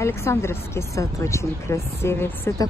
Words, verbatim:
Александровский сад очень красивый. Все так